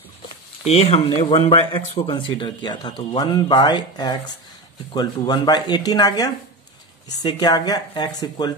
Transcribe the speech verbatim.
ए हमने one by x को consider किया था, तो one by x equal to one by eighteen आ गया। इससे क्या आ गया, एक्स इक्वल